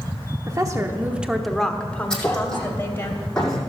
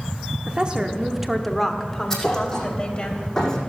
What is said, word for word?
Professor moved toward the rock upon which Tom had laid down.